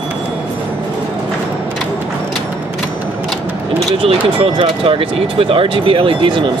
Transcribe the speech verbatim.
Individually controlled drop targets, each with R G B L E Ds in them.